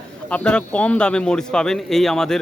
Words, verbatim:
আপনারা কম দামে মরিচ পাবেন এই আমাদের